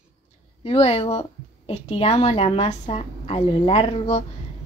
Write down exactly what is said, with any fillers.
Luego estiramos la masa a lo largo